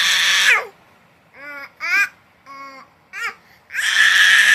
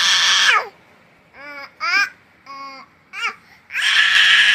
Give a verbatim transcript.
(no speech)